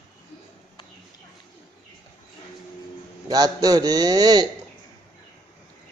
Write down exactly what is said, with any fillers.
Gaduh dik.